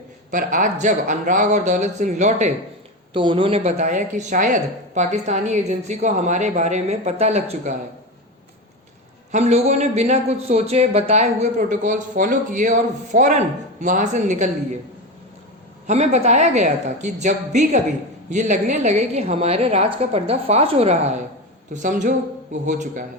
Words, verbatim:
पर आज जब अनुराग और दौलत सिंह लौटे तो उन्होंने बताया कि शायद पाकिस्तानी एजेंसी को हमारे बारे में पता लग चुका है। हम लोगों ने बिना कुछ सोचे बताए हुए प्रोटोकॉल्स फॉलो किए और फौरन वहाँ से निकल लिए। हमें बताया गया था कि जब भी कभी ये लगने लगे कि हमारे राज का पर्दा फाश हो रहा है तो समझो वो हो चुका है।